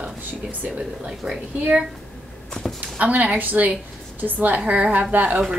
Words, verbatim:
She can sit with it like right here. I'm gonna actually just let her have that over